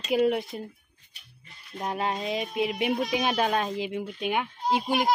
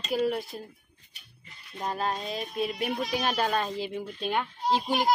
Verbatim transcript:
केल लहसुन डाला है, फिर बेम्बू टेंगा डाला है। ये बेम्बू टेंगा इकुलिक